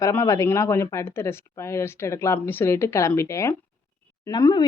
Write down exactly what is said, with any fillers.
அப்புறமா பார்த்திங்கன்னா கொஞ்சம் படுத்து ரெஸ்ட் ரெஸ்ட் எடுக்கலாம் அப்படின்னு சொல்லிட்டு கிளம்பிட்டேன். நம்ம